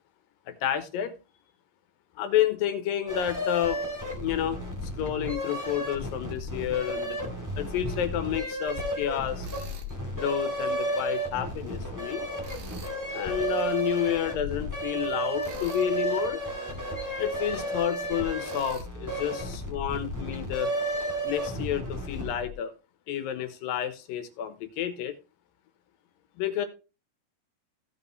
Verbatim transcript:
attached it. I've been thinking that uh, you know scrolling through photos from this year, and it, it feels like a mix of chaos, growth, and the quiet happiness for me. And uh, New Year doesn't feel loud to me anymore. It feels thoughtful and soft. It just want me the next year to feel lighter, even if life stays complicated. Because